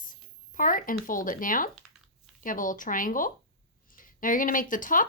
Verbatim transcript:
part and fold it down. You have a little triangle. Now you're going to make the top